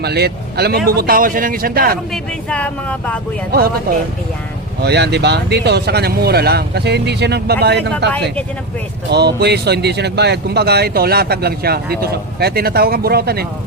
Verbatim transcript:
Malit. Alam mo, bubutawa siya ng isang daan. Kung bibili sa mga bago yan, oh, one twenty yan. Oh, yan, di ba? Dito sa kanya mura lang kasi hindi siya nagbabayad ng tax eh. Kasi ng pwesto. Oh, pwesto hindi siya nagbayad. Kumbaga ito, latag lang siya dito sa. Kaya tinatawag ang burautan eh. Oh.